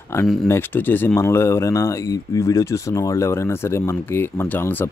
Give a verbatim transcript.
and next వచ్చేసి మనలో ఎవరైనా ఈ వీడియో చూస్తున్న వాళ్ళు ఎవరైనా సరే మనకి మన ఛానల్ సబ్